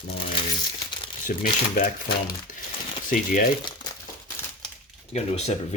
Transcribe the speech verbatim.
my submission back from C G A. I'm going to do a separate